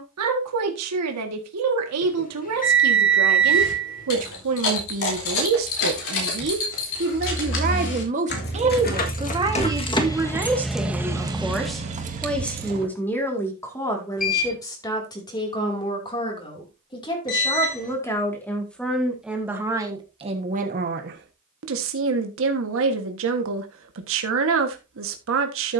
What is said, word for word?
I'm quite sure that if you were able to rescue the dragon, which wouldn't be the least bit easy, he'd let you ride him most anywhere, provided you were nice to him, of course. Twice he was nearly caught when the ship stopped to take on more cargo. He kept a sharp lookout in front and behind and went on to see in the dim light of the jungle, but sure enough, the spot showed